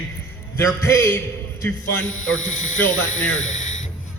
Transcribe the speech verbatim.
They're paid to fund or to fulfill that narrative.